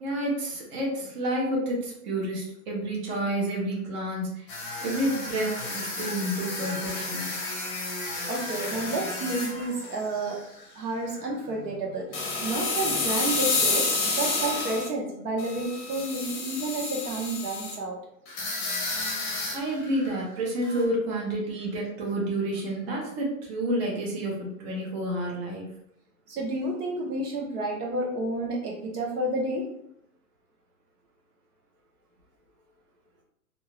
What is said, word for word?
Yeah, it's it's life at its purest. Every choice, every glance, every breath distilled into perfection. Okay, now let's make these uh, hours unforgettable. Not by grand gestures, but by presence, by living fully even as the time runs out. I agree that presence over quantity, depth over duration, that's the true legacy of a twenty-four hour life. So, do you think we should write our own epitaph for the day?